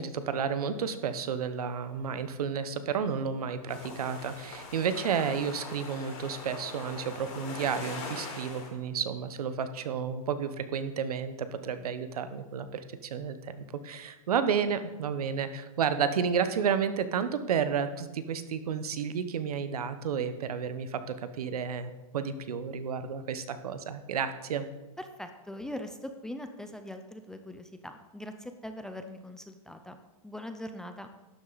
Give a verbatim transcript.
Ho sentito parlare molto spesso della mindfulness, però non l'ho mai praticata. Invece io scrivo molto spesso, anzi ho proprio un diario in cui scrivo, quindi insomma se lo faccio un po' più frequentemente potrebbe aiutarmi con la percezione del tempo. Va bene, va bene. Guarda, ti ringrazio veramente tanto per tutti questi consigli che mi hai dato e per avermi fatto capire un po' di più riguardo a questa cosa. Grazie. Perfetto, io resto qui in attesa di altre tue curiosità. Grazie a te per avermi consultata. Buona giornata.